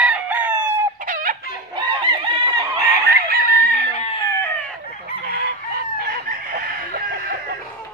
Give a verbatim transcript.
(no speech)